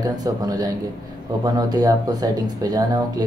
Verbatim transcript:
Icon से open हो जाएंगे। ओपन होते ही आपको सेटिंग्स पे जाना हो, क्लिक